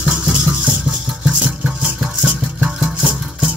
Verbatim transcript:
(no speech)